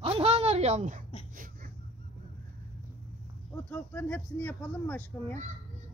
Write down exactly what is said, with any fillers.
Anahlar yandı. O tavukların hepsini yapalım mı aşkım ya?